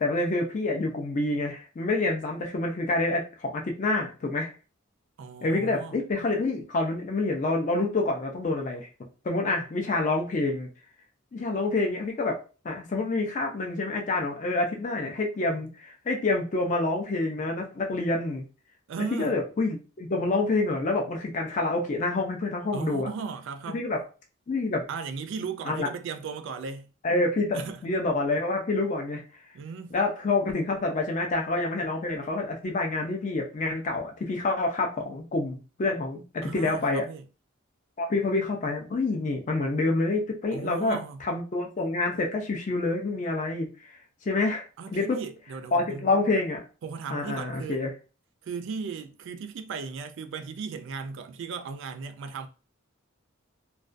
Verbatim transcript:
แต่ประเด็นคือพี่อ่ะอยู่กลุ่ม B ไงมันไม่เรียนซ้ำแต่คือมันคือการเรียนของอาทิตย์หน้าถูกไหมไอ้พี่ก็แบบเอ๊ะไปเข้าเรียนนี่เขาไม่เรียนเราเรารู้ตัวก่อนเราต้องโดนอะไรสมมติอ่ะวิชาร้องเพลงวิชาร้องเพลงเนี้ยพี่ก็แบบอ่ะสมมติมีคาบหนึ่งใช่ไหมอาจารย์บอกเอออาทิตย์หน้าเนี่ยให้เตรียมให้เตรียมตัวมาร้องเพลงนะนักนักเรียนแล้วพี่ก็แบบอุ้ยตัวมาร้องเพลงเหรอแล้วแบบมันคือการคาราโอเกะหน้าห้องให้เพื่อนทั้งห้องดูอ่ะพี่ก็แบบนี่แบบอ่าอย่างนี้พี่รู้ก่อนพี่ก็ไปเตรียมตัวมาก่อนเลยเออพี่พี่จะบอกก่อนเลยเพราะว่าพี่รู้ก่อนไงแล้วพอไปถึงคาบถัดไปใช่ไหมอาจารย์เขายังไม่ให้ร้องเพลงเขาก็อธิบายงานที่พี่แบบงานเก่าที่พี่เข้าคาบของกลุ่มเพื่อนของอาทิตย์ที่แล้วไปอ่ะพอพี่พอพี่เข้าไปเอ้ยนี่มันเหมือนเดิมเลยเป๊ะเราก็ทำตัวส่งงานเสร็จก็ชิวๆเลยไม่มีอะไรใช่ไหมเดี๋ยวปุ๊บพอถึงร้องเพลงอ่ะผมขอถามพี่ก่อนคือคือที่คือที่พี่ไปอย่างเงี้ยคือบางทีพี่เห็นงานก่อนพี่ก็เอางานเนี้ยมาทำ